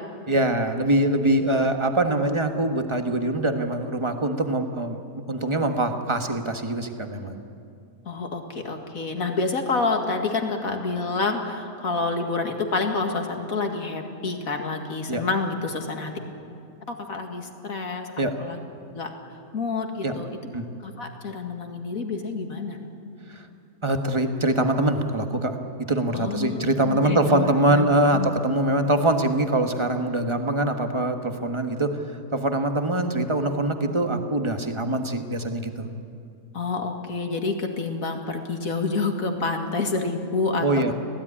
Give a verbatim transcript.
Iya, lebih lebih, eee, apa namanya, aku betah juga di rumah dan memang rumahku untuk mem mem untungnya memfasilitasi juga sih, Kak, memang. Oh, oke oke. Nah, biasanya kalau tadi kan Kakak bilang, kalau liburan itu paling kalau suasana tuh lagi happy kan, lagi Ya, senang gitu suasana hati. Atau Kakak lagi stres ya, atau lagi nggak mood ya, gitu, itu mmm. Kakak cara nenangin diri biasanya gimana? Eee, teri cerita sama temen kalau aku, Kak, itu nomor satu sih. Cerita sama Oh, temen, telepon oke. teman heeh, atau ketemu memang telepon sih, mungkin kalau sekarang udah gampang kan apa-apa teleponan gitu, telepon sama teman, cerita unek-unek gitu, aku udah sih aman sih biasanya gitu. Oh, oke. Jadi ketimbang pergi jauh-jauh ke pantai Seribu Oh atau iya.